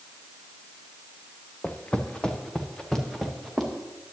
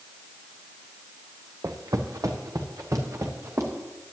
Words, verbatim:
(no speech)